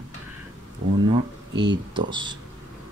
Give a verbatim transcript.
uno y dos.